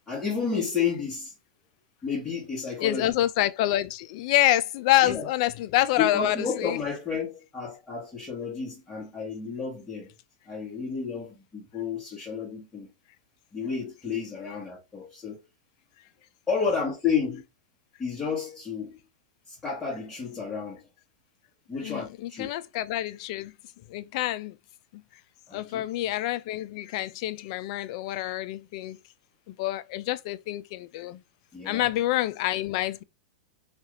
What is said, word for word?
And even me saying this may be a It's psychology. also psychology. Yes, that's Yeah. honestly that's what I was Because about to most of say. my friends are, are sociologists and I love them. I really love the whole sociology thing, the way it plays around and stuff. So all what I'm saying is just to scatter the truth around. Which one is the You truth? cannot scatter the truth. You can't. Uh, for Okay. me, I don't think you can change my mind or what I already think. But it's just a thinking though. I Yeah. might be wrong. I might